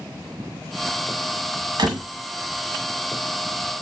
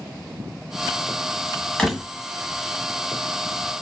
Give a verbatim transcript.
(no speech)